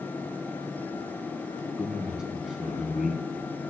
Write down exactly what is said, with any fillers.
Comment votre enfant de nuit ?